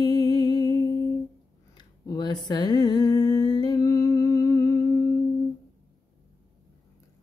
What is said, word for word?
वसल्लिम।